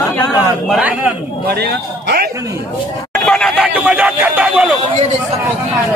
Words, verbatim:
मरेगा मजाक करता है बोलो।